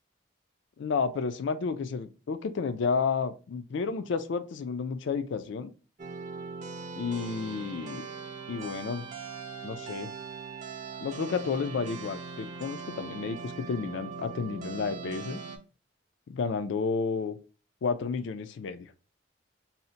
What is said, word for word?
No, pero ese man tuvo que ser, tuvo que tener ya, primero mucha suerte, segundo mucha dedicación y, y bueno, no sé, no creo que a todos les vaya igual. Yo conozco también médicos que terminan atendiendo en la E P S ganando cuatro millones y medio.